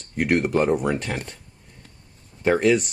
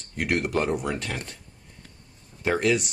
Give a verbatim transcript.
you do the blood over intent. There is